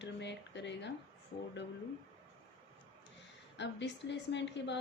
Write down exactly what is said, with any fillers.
में एक्ट करेगा four W. अब डिस्प्लेसमेंट की बात